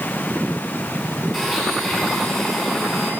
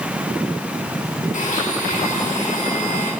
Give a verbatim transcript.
(no speech)